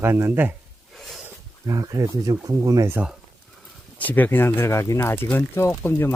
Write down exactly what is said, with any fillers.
갔는데 아, 그래도 좀 궁금해서 집에 그냥 들어가기는 아직은 조금 좀